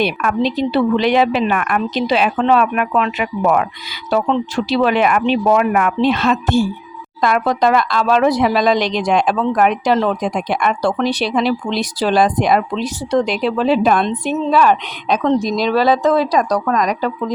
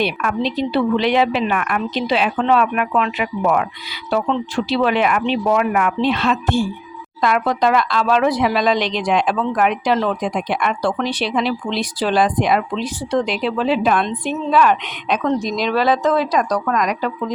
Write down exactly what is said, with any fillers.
আপনি কিন্তু ভুলে যাবেন না আমি কিন্তু এখনও আপনার কন্ট্রাক্ট বর। তখন ছুটি বলে আপনি বর না, আপনি হাতি। তারপর তারা আবারও ঝামেলা লেগে যায় এবং গাড়িটা নড়তে থাকে। আর তখনই সেখানে পুলিশ চলে আসে, আর পুলিশ তো দেখে বলে ডান্সিং গার্ল, এখন দিনের বেলাতেও এটা। তখন আরেকটা পুলিশ